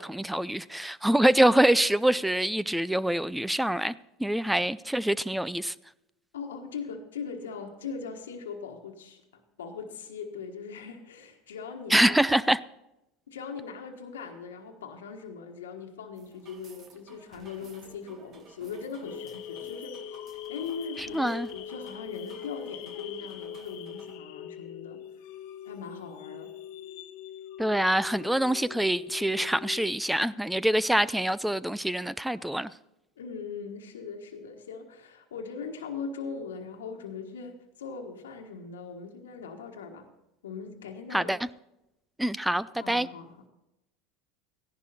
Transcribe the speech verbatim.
同一条鱼，我就会时不时一直就会有鱼上来，因为还确实挺有意思的。哦哦，这个这个叫这个叫新手保护区保护期，对，就是只要你那个只要你拿个竹竿子，然后绑上什么，只要你放进去，就就就传说中的新手保护期。我觉得真的很玄学，就是，哎，为什么是吗？就好像人的掉点是不一样的，会影响啊什么的，还蛮好玩的。对啊，很多东西可以去尝试一下，感觉这个夏天要做的东西真的太多了。嗯，是的，是的，行，我这边差不多中午了，然后我准备去做个午饭什么的，我们就先聊到这儿吧，我们改天再聊。好的，嗯，好，拜好好拜。好。